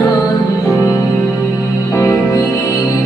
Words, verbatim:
(no speech)